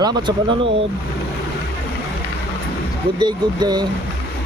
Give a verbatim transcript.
Salamat sa panonood. Good day, good day.